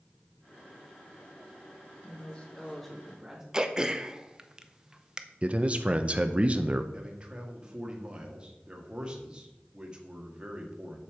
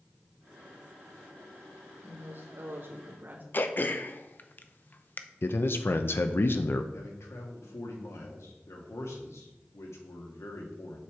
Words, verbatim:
It and his friends had reason there. Having traveled forty miles, their horses, which were very poorly